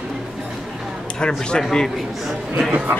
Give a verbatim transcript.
one hundred percent beef.